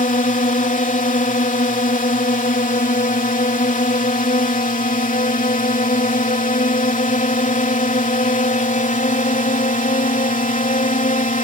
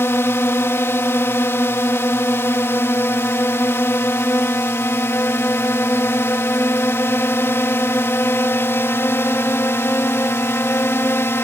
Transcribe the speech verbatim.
(no speech)